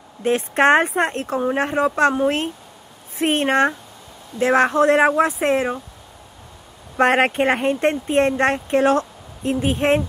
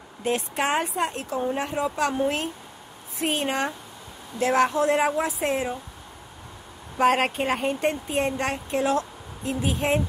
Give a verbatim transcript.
descalza y con una ropa muy fina debajo del aguacero, para que la gente entienda que los indigentes